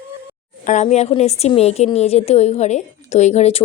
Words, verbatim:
আর আমি এখন এসেছি মেয়েকে নিয়ে যেতে ওই ঘরে। তো ওই ঘরে